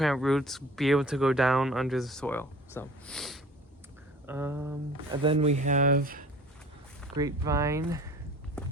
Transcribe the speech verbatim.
plant roots be able to go down under the soil. So, um, and then we have grapevine.